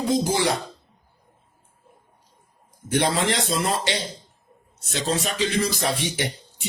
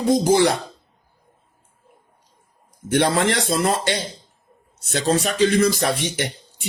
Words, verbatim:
Boubola. De la manière son nom est, c'est comme ça que lui-même sa vie est.